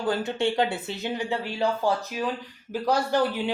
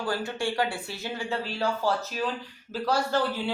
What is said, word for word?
going to take a decision with the wheel of fortune, because the universe